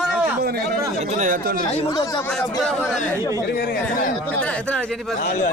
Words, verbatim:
எத்தனை எத்தனை